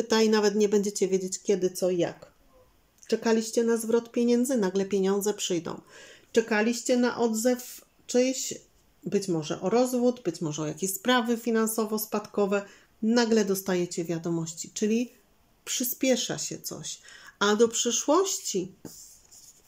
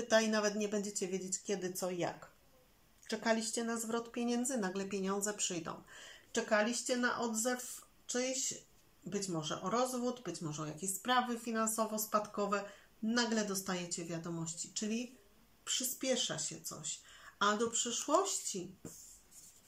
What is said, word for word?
i nawet nie będziecie wiedzieć kiedy, co i jak. Czekaliście na zwrot pieniędzy, nagle pieniądze przyjdą. Czekaliście na odzew czyjś, być może o rozwód, być może o jakieś sprawy finansowo-spadkowe, nagle dostajecie wiadomości, czyli przyspiesza się coś. A do przyszłości